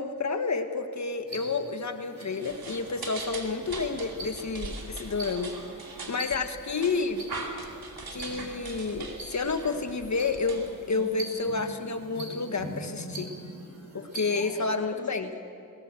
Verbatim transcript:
pra ver, porque eu já vi o trailer e o pessoal falou muito bem de, desse, desse dorama. Mas acho que, que se eu não conseguir ver, eu, eu vejo se eu acho em algum outro lugar pra assistir. Porque eles falaram muito bem.